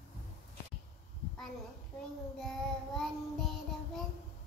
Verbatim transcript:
One finger, one day the wind.